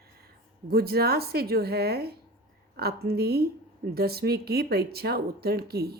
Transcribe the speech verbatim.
गुजरात से जो है अपनी दसवीं की परीक्षा उत्तीर्ण की।